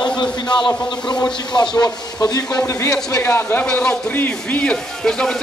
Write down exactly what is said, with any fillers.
Halve finale van de promotieklasse hoor. Want hier komen er weer twee aan. We hebben er al drie, vier. Dus dat betekent